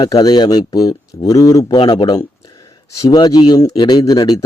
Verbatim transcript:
கதை அமைப்பு, விறுவிறுப்பான படம். சிவாஜியும் இணைந்து நடித்த